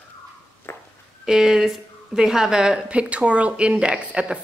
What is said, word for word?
is they have a pictorial index at the